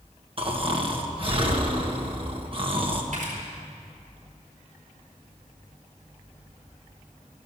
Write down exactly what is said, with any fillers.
(no speech)